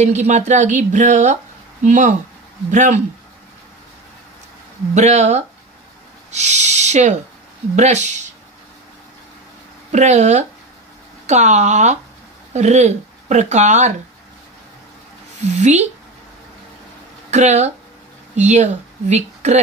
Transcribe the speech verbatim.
इनकी मात्रा आगी भ्र म भ्रम, ब्र श ब्रश, प्र का र प्रकार, वि क्र य विक्रय।